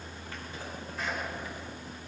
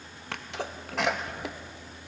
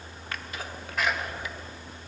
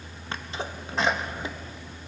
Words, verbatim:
(no speech)